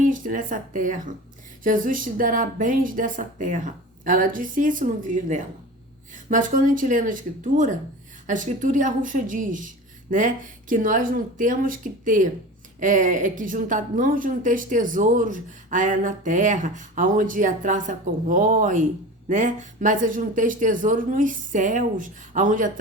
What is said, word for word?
nessa terra. Jesus te dará bens dessa terra. Ela disse isso no vídeo dela. Mas quando a gente lê na Escritura, a Escritura e a Ruxa diz, né, que nós não temos que ter, é, é que juntar, não junteis tesouros é, na terra, aonde a traça corrói, né, mas junteis tesouros nos céus, aonde a